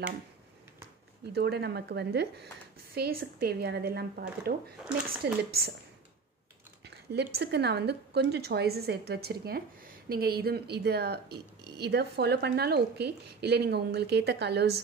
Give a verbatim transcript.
இதோட நமக்கு வந்து ஃபேஸுக்கு தேவையானதெல்லாம் பார்த்துட்டோம். Next lips. லிப்ஸுக்கு நான் வந்து கொஞ்சம் சாய்ஸஸ் எடுத்து வச்சுருக்கேன். நீங்கள் இது இதை இதை ஃபாலோ பண்ணாலும் ஓகே, இல்லை நீங்கள் உங்களுக்கு ஏற்ற கலர்ஸ்